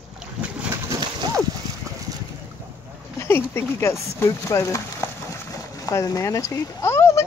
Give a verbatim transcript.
I think he got spooked by the by the manatee. Oh, look!